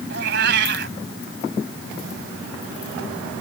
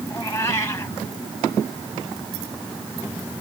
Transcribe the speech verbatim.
(no speech)